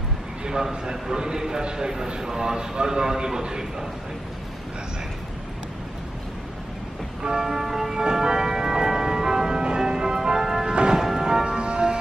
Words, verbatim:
いちばん線ご利用いらっしゃいましょう。足丸側にご注意ください。ください。